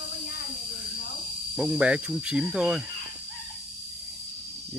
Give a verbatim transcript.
Bông bé chum chím thôi.